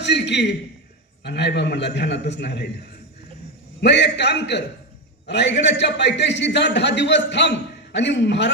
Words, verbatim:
असेल की नाही बा मला ध्यानातच नाही राहिलं. मग एक काम कर, रायगडाच्या पायथ्याशी जा, दहा दिवस थांब आणि महाराज